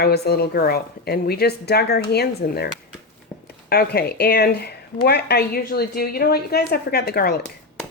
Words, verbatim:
I was a little girl, and we just dug our hands in there. Okay, and what I usually do, you know what, you guys, I forgot the garlic.